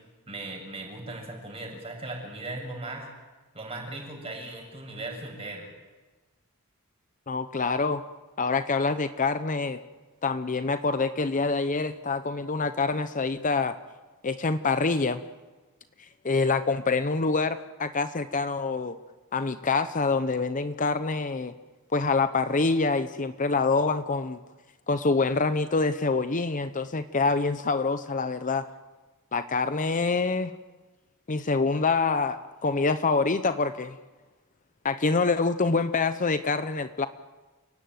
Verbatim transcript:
me, me gustan esas comidas. Tú sabes que la comida es lo más, lo más rico que hay en este universo entero. No, claro, ahora que hablas de carne, también me acordé que el día de ayer estaba comiendo una carne asadita hecha en parrilla. Eh, la compré en un lugar acá cercano a mi casa donde venden carne pues a la parrilla y siempre la adoban con, con su buen ramito de cebollín, entonces queda bien sabrosa, la verdad. La carne es mi segunda comida favorita porque a quien no le gusta un buen pedazo de carne en el plato.